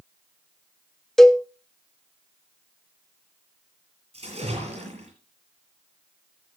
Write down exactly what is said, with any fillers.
(no speech)